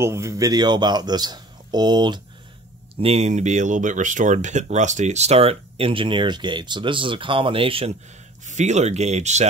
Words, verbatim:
video about this old, needing to be a little bit restored, bit rusty Starrett Engineer's gauge. So this is a combination feeler gauge set